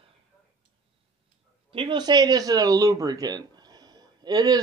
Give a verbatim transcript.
People say this is a lubricant. It is